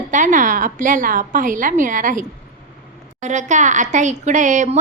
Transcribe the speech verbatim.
करताना आपल्याला पाहायला मिळणार आहे. बरं का, आता इकडे